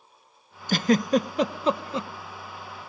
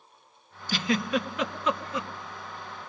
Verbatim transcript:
(no speech)